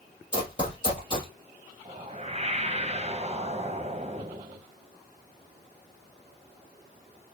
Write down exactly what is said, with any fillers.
(no speech)